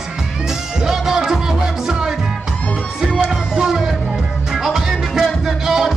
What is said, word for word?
Log on to my website, see what I'm doing. I'm an independent artist.